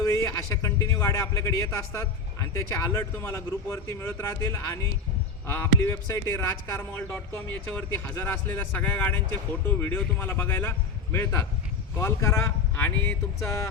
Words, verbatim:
वेळी अशा कंटिन्यू गाड्या आपल्याकडे येत असतात आणि त्याचे अलर्ट तुम्हाला ग्रुपवरती मिळत राहतील. आणि आपली वेबसाईट आहे राजकारमॉल डॉट कॉम, याच्यावरती हजर असलेल्या सगळ्या गाड्यांचे फोटो व्हिडिओ तुम्हाला बघायला मिळतात. कॉल करा आणि तुमचा